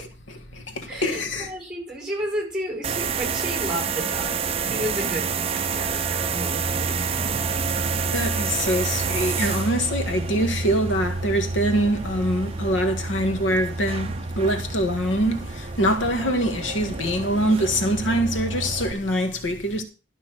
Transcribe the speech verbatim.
Yeah, she, she was a too, she, but she loved the dog. He was a good character. That is so sweet. And honestly, I do feel that there's been um, a lot of times where I've been left alone. Not that I have any issues being alone, but sometimes there are just certain nights where you could just